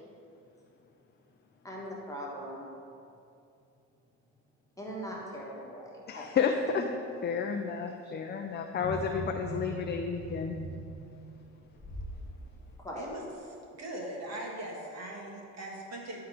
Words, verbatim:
I'm the problem. In a not terrible way. Fair enough, fair enough. How was everybody's Labor Day weekend? Quiet. It was good. I, yes, I, I spent it